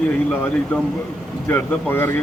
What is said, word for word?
ਅਸੀਂ ਇਲਾਜ ਇੱਕਦਮ ਝੜ ਦਾ ਪਕੜ ਕੇ